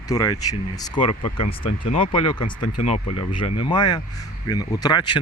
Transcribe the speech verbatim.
Туреччині. Скоро по Константинополю. Константинополя вже немає, він утрачений.